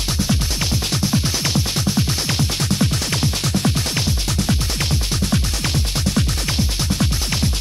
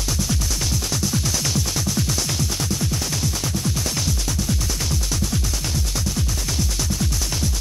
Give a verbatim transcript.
(no speech)